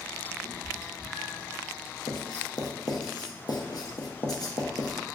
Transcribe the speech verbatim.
(no speech)